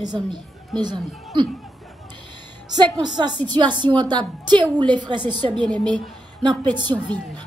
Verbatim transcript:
Mes amis, mes amis. Hum. C'est comme ça, situation a déroulé, frères et sœurs bien-aimés, dans Pétionville.